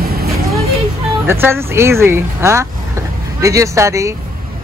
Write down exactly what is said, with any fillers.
That says it's easy, huh? Did you study?